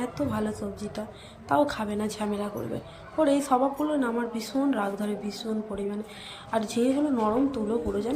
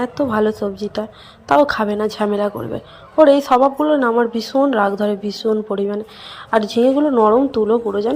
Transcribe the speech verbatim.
এত ভালো সবজিটা, তাও খাবে না, ঝামেলা করবে। ওর এই স্বভাবগুলো না আমার ভীষণ রাগ ধরে, ভীষণ পরিমাণে। আর ঝিঙেগুলো নরম তুলো পুরো, জানো